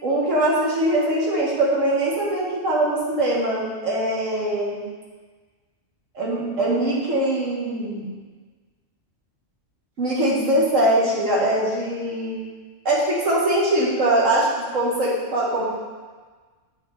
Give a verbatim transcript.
Um que eu assisti recentemente, que eu também nem sabia que estava no cinema. É, é, é Mickey, Mickey dezessete, é de, é de ficção científica. Acho que como você falou,